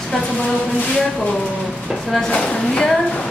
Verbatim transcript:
Euskaltzaingo jentiak o zera sartzen dira,